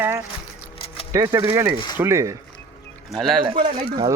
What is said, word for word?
Taste எப்படி இருக்கா சொல்லு. நல்லா இல்லை.